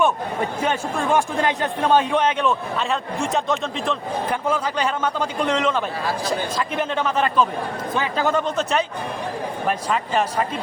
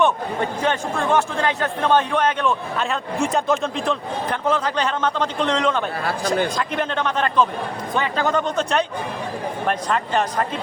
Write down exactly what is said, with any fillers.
শুক্র অষ্ট জন আইসা সিনেমা হিরো হয়ে গেল আর হ্যাঁ দুই চার দশ জন বিশ জন ফ্যান ফলোয়ার থাকলে হ্যাঁ মাতামাতি করলে হইলো না ভাই। সাকিব এটা মাথায় রাখতে হবে। সো একটা কথা বলতে চাই ভাই, সাকিব